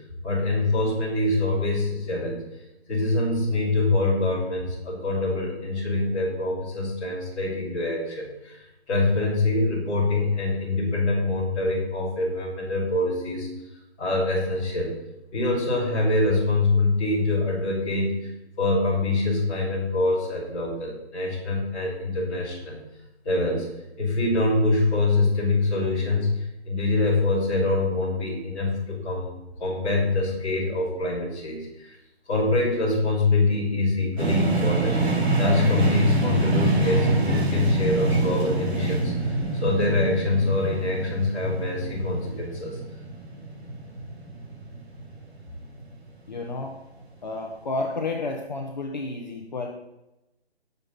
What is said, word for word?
but enforcement is always a challenge. Citizens need to hold governments accountable, ensuring their promises translate into action. Transparency, reporting, and independent monitoring of environmental policies are essential. We also have a responsibility to advocate for ambitious climate goals at local, national, and international levels. If we don't push for systemic solutions, individual efforts alone won't be enough to com- combat the scale of climate change. Corporate responsibility is equally important. Large companies contribute a significant share of global emissions, so their actions or inactions have massive consequences. You know, uh, corporate responsibility is equal